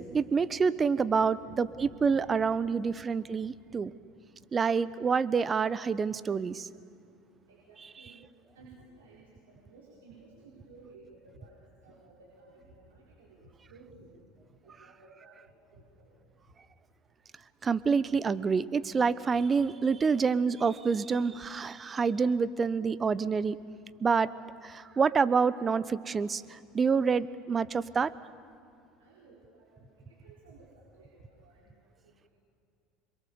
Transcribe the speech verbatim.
It makes you think about the people around you differently too, like what they are hidden stories. Completely agree. It's like finding little gems of wisdom h- hidden within the ordinary. But what about non-fictions? Do you read much of that?